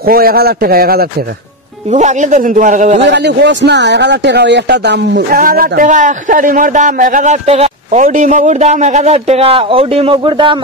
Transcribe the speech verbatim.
খো এক হাজার টাকা এক হাজার টাকা পাগলে ধরছেন তোমার খালি খোঁজ না এক হাজার টাকা একটা দাম এক হাজার টাকা একটা ডিমের দাম এক হাজার টাকা ও ডিমগুর দাম এক হাজার টাকা ও ডিমগুর দাম